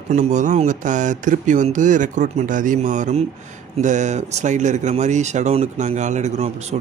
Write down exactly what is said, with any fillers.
பண்ணும்போது தான் அவங்க த திருப்பி வந்து ரெக்ரூட்மெண்ட் அதிகமாக வரும். இந்த ஸ்லைடில் இருக்கிற மாதிரி ஷடவுனுக்கு நாங்கள் ஆள் எடுக்கிறோம் அப்படின்னு சொல்லிட்டு